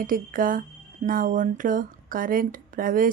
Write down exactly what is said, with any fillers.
ఆటోమేటిక్గా నా ఒంట్లో కరెంట్ ప్రవేశ